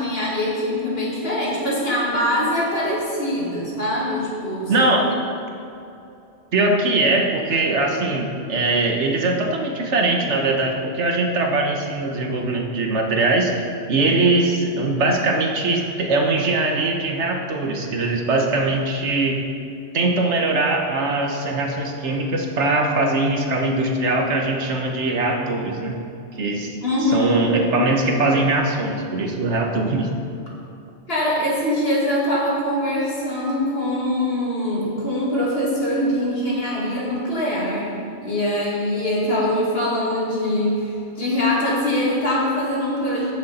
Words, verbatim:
engenharia química é bem diferente. Tipo assim, a base é parecida, sabe? Tipo, Não, pior que é, porque assim, é, eles é totalmente diferente, na verdade, porque a gente trabalha em si no desenvolvimento de materiais e eles basicamente é uma engenharia de reatores, que eles basicamente tentam melhorar as reações químicas para fazer em escala industrial, que a gente chama de reatores, né? Que são uhum. equipamentos que fazem reações, por isso reatores. Cara, esses dias eu tava conversando com, com um professor de engenharia nuclear. E aí ele tava me falando de, de reatores e ele tava fazendo um projeto.